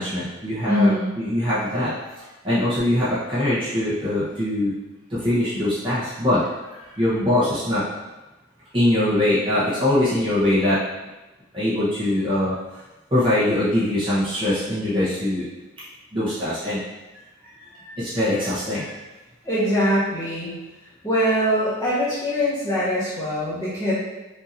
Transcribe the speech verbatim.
you have Mm. you have that, and also you have a courage to uh, to to finish those tasks. But your boss is not in your way. Uh, it's always in your way that able to uh, provide you or give you some stress in regards to those tasks, and it's very exhausting. Exactly. Well, I've experienced that as well because